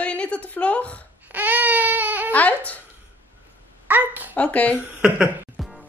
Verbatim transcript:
Wil je niet dat de vlog? Uit? Oké. Okay.